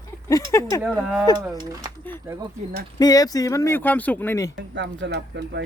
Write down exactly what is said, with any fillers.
พูดแล้วล่ะแบบนี้แต่ก็กินนะนี่ เอฟ ซี มันมีความสุขในนี่ตำสลับกันไป